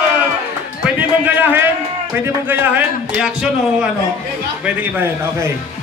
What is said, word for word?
Pwede mong gayahin? Pwede mong gayahin? I-action o ano? Pwede ibahin, okay.